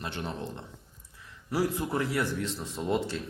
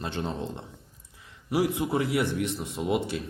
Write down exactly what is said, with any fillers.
на Джона Голда. Ну і цукор є, звісно, солодкий.